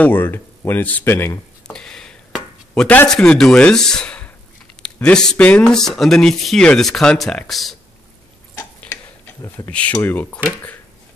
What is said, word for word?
forward when it's spinning. What that's going to do is, this spins underneath here, this contacts. I don't know if I could show you real quick.